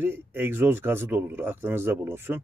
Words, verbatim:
egzoz gazı doludur. Aklınızda bulunsun.